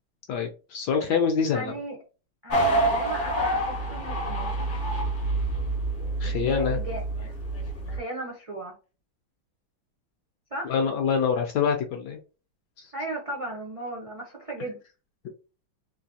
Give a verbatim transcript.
طيب السؤال الخامس دي سهلة. يعني هتتكلم عن خيانة. جاء خيانة مشروعة، الله صح؟ ينور، الله ينور، عرفتها لوحدك ولا ايه؟ أيوة طبعا، أمال أنا شاطرة جدا.